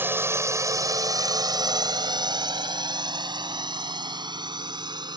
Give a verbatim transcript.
(no speech)